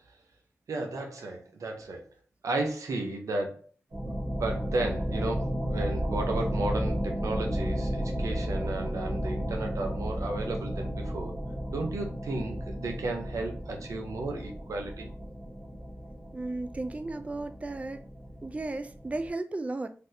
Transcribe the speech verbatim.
Yeah, that's right. That's right. I see that, but then you know, when what about modern technologies, education, and, and the internet are more available than before, don't you think they can help achieve more equality? Mm, thinking about that, yes, they help a lot.